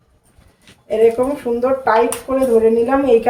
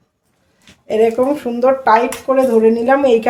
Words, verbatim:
এরকম সুন্দর টাইট করে ধরে নিলাম। এইখানে